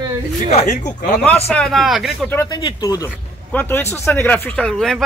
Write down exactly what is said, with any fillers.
Fica rindo com o carro. Nossa, na agricultura tem de tudo. Enquanto isso, o cinegrafista